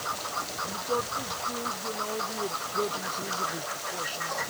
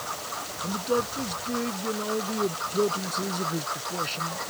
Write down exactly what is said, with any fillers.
And the doctors did, you know, the appropriate physical precautions.